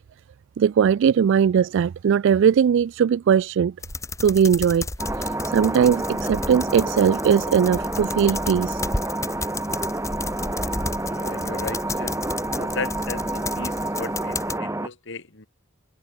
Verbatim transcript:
They quietly remind us that not everything needs to be questioned to be enjoyed. Sometimes acceptance itself is enough to feel peace. Yeah, you're right. And that sense of peace is what makes rainbows stay in